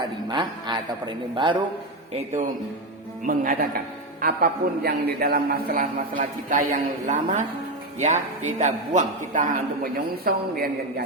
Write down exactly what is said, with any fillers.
lima atau perjanjian baru itu mengatakan apapun yang di dalam masalah-masalah kita yang lama ya kita buang, kita untuk menyongsong dengan